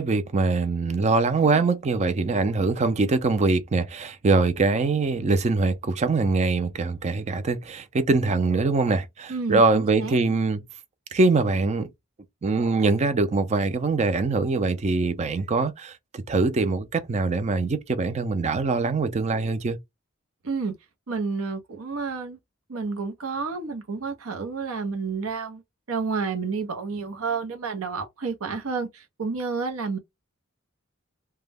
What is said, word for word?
Việc mà lo lắng quá mức như vậy thì nó ảnh hưởng không chỉ tới công việc nè, rồi cái lịch sinh hoạt, cuộc sống hàng ngày mà còn kể cả tới cái tinh thần nữa, đúng hông nè? Ừm, Rồi, chính vậy xác. thì, ừm, khi mà bạn, ừm, nhận ra được một vài cái vấn đề ảnh hưởng như vậy thì bạn có th thử tìm một cái cách nào để mà giúp cho bản thân mình đỡ lo lắng về tương lai hơn chưa? Ừm, mình, ờ, cũng, ơ, mình cũng có mình cũng có thử là mình ra ra ngoài mình đi bộ nhiều hơn để mà đầu óc khuây khỏa hơn, cũng như á là